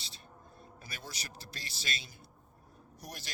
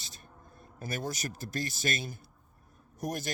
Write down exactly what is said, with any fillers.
and they worship the beast, saying, "Who is